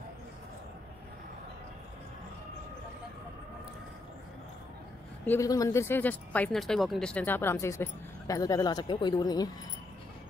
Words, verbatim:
ये बिल्कुल मंदिर से जस्ट फाइव मिनट्स का ही वॉकिंग डिस्टेंस है। आप आराम से इस पे पैदल पैदल आ सकते हो, कोई दूर नहीं है।